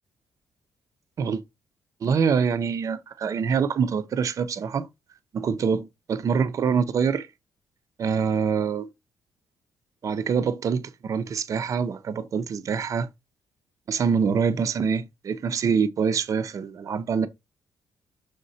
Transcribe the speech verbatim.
والله يعني كانت- يعني هي علاقة متوترة شوية بصراحة. أنا كنت بت- بتمرن كورة وأنا صغير. آه بعد كده بطلت اتمرنت سباحة، وبعد كده بطلت سباحة. مثلا من قريب مثلا إيه لقيت نفسي كويس شوية في الألعاب بقى.